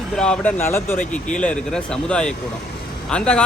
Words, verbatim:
திராவிட நலத்துறைக்கு கீழே இருக்கிற சமுதாய கூடம். அந்த